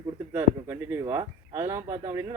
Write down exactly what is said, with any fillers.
கொடுத்துட்டு தான் இருக்கும் கண்டினியூவாக. அதெல்லாம் பார்த்தோம் அப்படின்னா